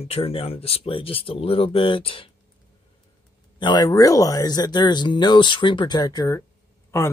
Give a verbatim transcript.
Turn down the display just a little bit. Now I realize that there is no screen protector